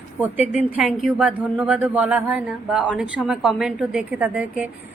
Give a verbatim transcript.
প্রত্যেক দিন thank you বা ধন্যবাদও বলা হয় না, বা অনেক সময় কমেন্টও দেখে তাদেরকে